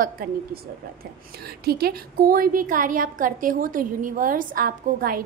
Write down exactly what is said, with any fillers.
Work करने की ज़रूरत है। ठीक है, कोई भी कार्य आप करते हो तो यूनिवर्स आपको गाइड